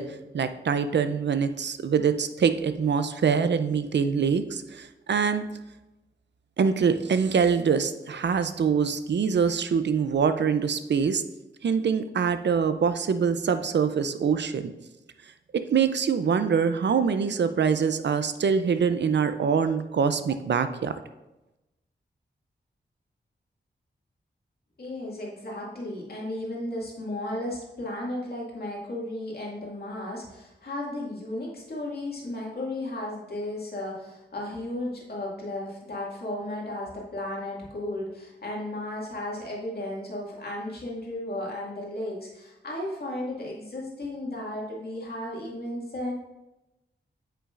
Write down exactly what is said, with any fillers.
like Titan when it's with its thick atmosphere and methane lakes, and Enkel- Enceladus has those geysers shooting water into space, hinting at a possible subsurface ocean. It makes you wonder how many surprises are still hidden in our own cosmic backyard. Yes, exactly. And even the smallest planet like Mercury and Mars have the unique stories. Mercury has this uh, a huge uh, cliff that formed as the planet cooled, and Mars has evidence of ancient river and the lakes. I find it existing that we have even sent